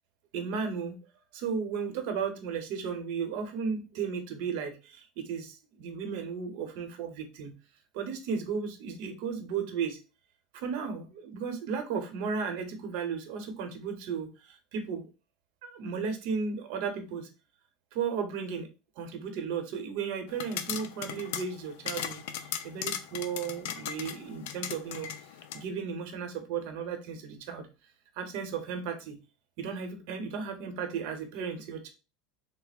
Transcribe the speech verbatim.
a man. Oh. So when we talk about molestation, we often tame it to be like it is the women who often fall victim. But these things goes it it goes both ways. For now, because lack of moral and ethical values also contribute to people molesting other people's poor upbringing contribute a lot. So when you're a parent who probably raised your child in a very poor way in terms of you know giving emotional support and other things to the child, absence of empathy, you don't have em- you don't have empathy as a parent to your child.